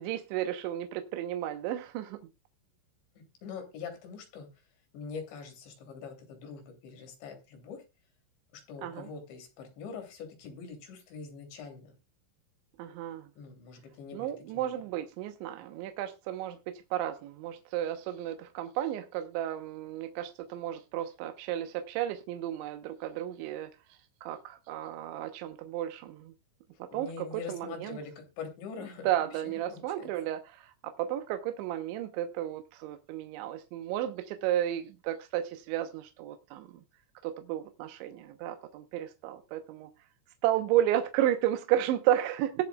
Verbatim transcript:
Действия решил не предпринимать, да? Ну, я к тому, что мне кажется, что когда вот эта дружба перерастает в любовь, что у Ага. кого-то из партнеров все-таки были чувства изначально. Ага. Ну, может быть, они не были Ну, может такими. быть, не знаю. Мне кажется, может быть и по-разному. Может, э, особенно это в компаниях, когда, м, мне кажется, это может просто общались-общались, не думая друг о друге как о, о чем-то большем. Потом в Не, не какой-то момент, рассматривали как партнера, да, да, вообще не не получается. рассматривали, а потом в какой-то момент это вот э, поменялось. Может быть, это, и, да, кстати, связано, что вот там кто-то был в отношениях, да, а потом перестал, поэтому стал более открытым, скажем так.